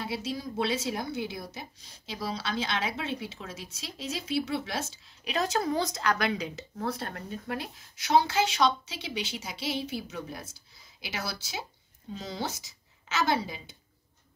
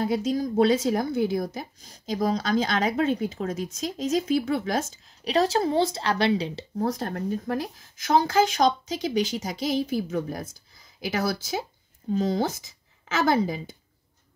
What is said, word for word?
আগের দিন বলেছিলাম ভিডিওতে এবং আমি আর একবার রিপিট করে দিচ্ছি, এই যে ফিব্রোব্লাস্ট এটা হচ্ছে মোস্ট অ্যাবান্ডেন্ট মোস্ট অ্যাবান্ডেন্ট মানে সংখ্যায় সব থেকে বেশি থাকে এই ফিব্রোব্লাস্ট, এটা হচ্ছে মোস্ট অ্যাবান্ডেন্ট।